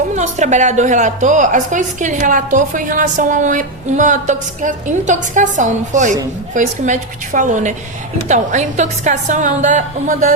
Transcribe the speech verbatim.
Como o nosso trabalhador relatou, as coisas que ele relatou foi em relação a uma, uma toxica, intoxicação, não foi? Sim. Foi isso que o médico te falou, né? Então, a intoxicação é uma, da, uma das